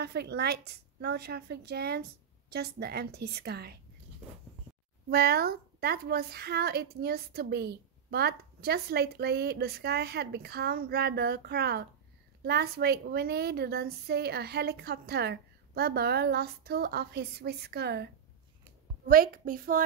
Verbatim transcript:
traffic lights, no traffic jams, just the empty sky. Well, that was how it used to be. But just lately, the sky had become rather crowded. Last week, Winnie didn't see a helicopter. Wilbur lost two of his whiskers. The week before